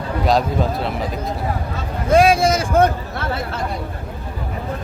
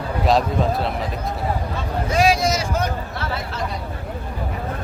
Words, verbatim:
গাভী বাছুর আমরা দেখছিলাম।